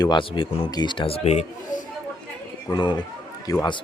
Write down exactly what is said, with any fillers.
কেউ আসবে, কোনো গেস্ট আসবে, কোনো কেউ আসবে